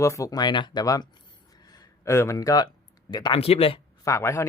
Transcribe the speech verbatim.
ว่าฟุกไหมนะแต่ว่าเออมันก็เดี๋ยวตามคลิปเลยฝากไว้เท่านี้